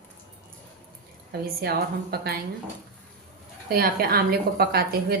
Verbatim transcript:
अब इसे और हम पकाएंगे। तो यहाँ पे आमले को पकाते हुए